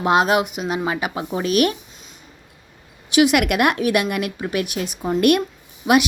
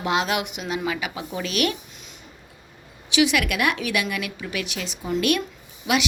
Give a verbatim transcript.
బాగా వస్తుందన్నమాట పకోడీ. చూసారు కదా, ఈ విధంగా అనేది ప్రిపేర్ చేసుకోండి. వర్ష